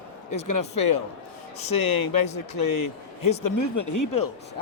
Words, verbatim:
is going to feel seeing basically his the movement he built